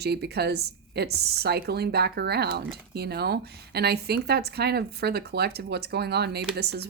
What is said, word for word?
because it's cycling back around, you know? And I think that's kind of for the collective what's going on. Maybe this is